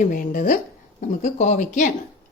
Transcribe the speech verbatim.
വേണ്ടത് നമുക്ക് കോവയ്ക്കയാണ്.